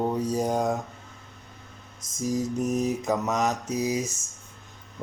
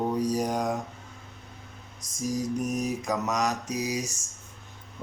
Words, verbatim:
luya, sili, kamatis,